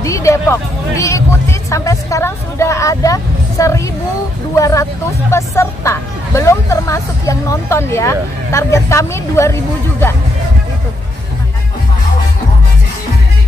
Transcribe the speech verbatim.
di Depok. Diikuti sampai sekarang sudah ada seribu dua ratus peserta, belum termasuk yang nonton ya. Target kami dua ribu juga.